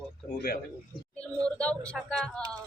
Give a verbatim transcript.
मोरगाव शाखा